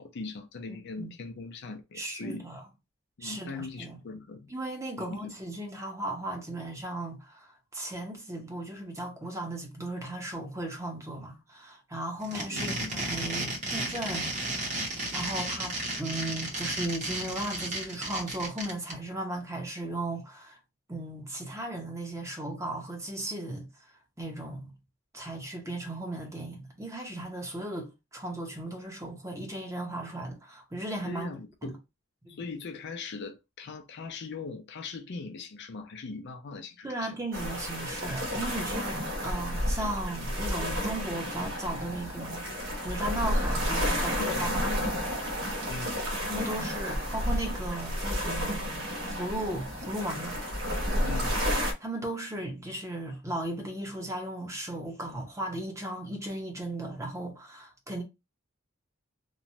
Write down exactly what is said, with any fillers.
草地上，在那片天空下里面，所以是的，嗯，是的，是的，大家一起去会很因为那个宫会觉得崎骏他画画基本上前几部就是比较古早的几部都是他手绘创作嘛，然后后面是因为地震，然后他嗯就是已经没有办法再继续创作，后面才是慢慢开始用嗯其他人的那些手稿和机器的那种才去编成后面的电影的。一开始他的所有的创作全部都是手绘，一帧一帧画出来的，我觉得这点还蛮这样子。所以最开始的他他是用他是电影的形式吗？还是以漫画的形式是啊，出现的？电影的形式，因为你说，嗯，像那种中国比较早的那个《哪吒闹海》啊，《小猪的爸爸》嗯他们都是包括那个叫什么葫芦葫芦娃，嗯他们都是就是老一辈的艺术家用手稿画的一张一帧一帧的，然后肯定